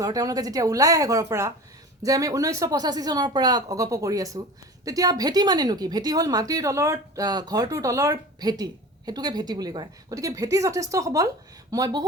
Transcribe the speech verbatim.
আৰু তেওঁলোকে যেতিয়া ওলাই আহে ঘৰৰ পৰা যে আমি ঊনৈছশ পঁচাশী চনৰ পৰা অগপ কৰি আছোঁ, তেতিয়া ভেটি মানেনো কি? ভেটি হ'ল মাটিৰ তলৰ ঘৰটোৰ তলৰ ভেটি, সেইটোকে ভেটি বুলি কয়। গতিকে ভেটি যথেষ্ট সবল। মই বহু